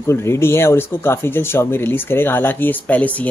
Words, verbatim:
बिल्कुल रेडी है और इसको काफी जल्द Xiaomi रिलीज करेगा। हालांकि इस पहले सी